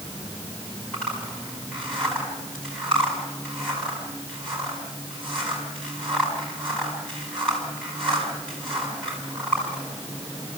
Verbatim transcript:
(no speech)